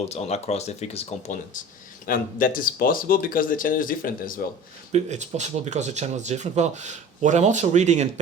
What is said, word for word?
on across the efficacy components. And that is possible because the channel is different as well. It's possible because the channel is different. Well, what I'm also reading in